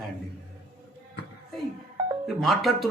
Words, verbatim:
అండి మాట్లాడుతున్నా